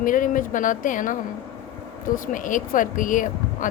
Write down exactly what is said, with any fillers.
mirror image बनाते हैं ना हम, तो उसमें एक फ़र्क ये